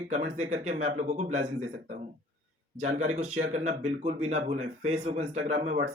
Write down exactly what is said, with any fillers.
Comments देख करके मैं आप लोगों को ब्लेसिंग दे सकता हूँ। जानकारी को शेयर करना बिल्कुल भी ना भूलें। फेसबुक, इंस्टाग्राम में, व्हाट्सएप